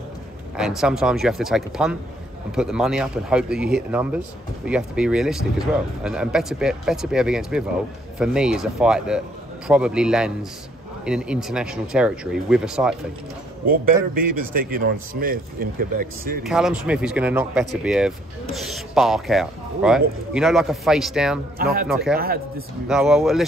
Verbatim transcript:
And sometimes you have to take a punt and put the money up and hope that you hit the numbers, but you have to be realistic as well. And, and Better Better Biev against Bivol, for me, is a fight that probably lands in an international territory with a site fee. Well, Better Biev is taking on Smith in Quebec City. Callum Smith is going to knock Better Biev spark out, right? Ooh, you know, like a face down knock, knock to, out? I had to disagree. No, well, listen.